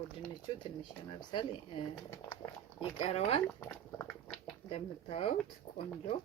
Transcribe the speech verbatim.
ድንቹ ትንሽ የመብሰል ይቀረዋል። እንደምታዩት ቆንጆ